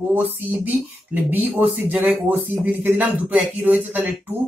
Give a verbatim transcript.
ও C B, তাহলে B ও C এর জায়গায় ও সি বি লিখে দিলাম, দুটো একই রয়েছে তাহলে টু